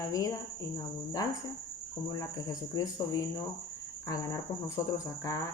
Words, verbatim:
la vida en abundancia, como la que Jesucristo vino a ganar por nosotros acá